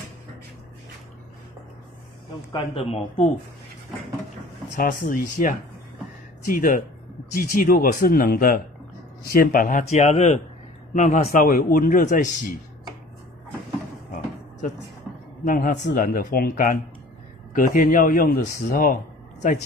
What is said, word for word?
用干的抹布擦拭一下。记得机器如果是冷的，先把它加热，让它稍微温热再洗。啊，这让它自然的风干。隔天要用的时候再